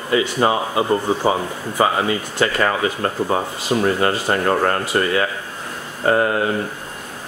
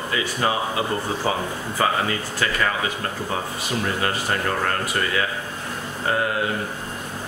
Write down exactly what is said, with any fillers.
It's not above the pond. In fact, I need to take out this metal bar for some reason. I just haven't got around to it yet. Um,